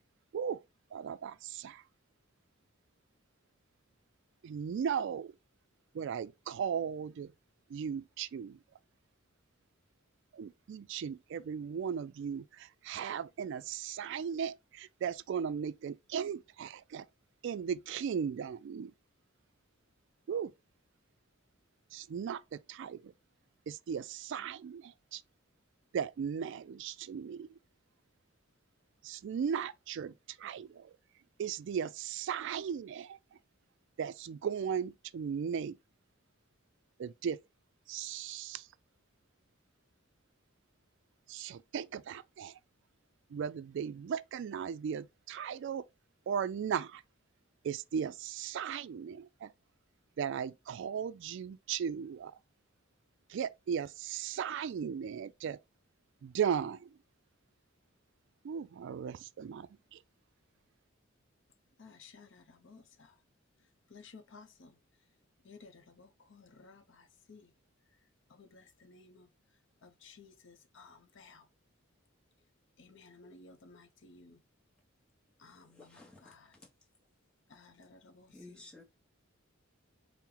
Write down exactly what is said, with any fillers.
Woo, and know what I called you to. And each and every one of you have an assignment that's going to make an impact in the kingdom. Woo. It's not the title, it's the assignment that matters to me. It's not your title, it's the assignment that's going to make the difference. So think about that. Whether they recognize the title or not, it's the assignment that I called you to. Get the assignment done. Ooh, I'll rest the mic. Bless you, Apostle. Oh, we bless the name of, of Jesus. Um, Val. Amen. I'm going to yield the mic to you. Um, God. Uh, yes, sir.